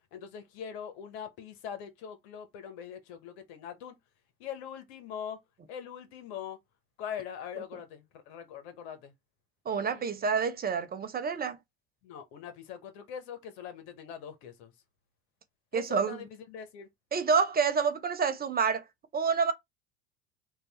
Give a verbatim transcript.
Entonces quiero una pizza de choclo, pero en vez de choclo que tenga atún. Y el último, el último, ¿cuál era? A ver, acordate, re- recordate. O una pizza de cheddar con mozzarella, No, una pizza de cuatro quesos que solamente tenga dos quesos. que Eso es tan son... difícil de decir. Y dos quesos, vos me conoces de sumar. Uno